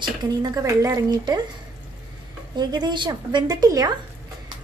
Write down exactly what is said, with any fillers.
ചിക്കനിൽ നിന്നൊക്കെ വെള്ളം ഇറങ്ങിയിട്ട് ഏകദേശം വെന്തിട്ടില്ല,